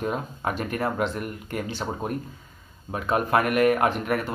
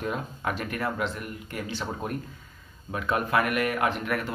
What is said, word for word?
তো এরা আর্জেন্টিনা ব্রাজিলকে এমনি সাপোর্ট করি, বাট কাল ফাইনালে আর্জেন্টিনাকে